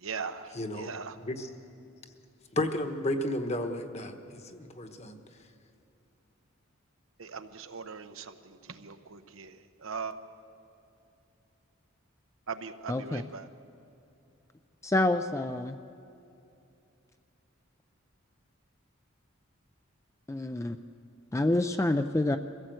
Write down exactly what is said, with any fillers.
Yeah, You know, yeah. breaking them breaking them down like that is important. Hey, I'm just ordering something to eat real quick here. Uh, I'll be I'll be Okay. right back. Sawa sawa. Mm. I'm just trying to figure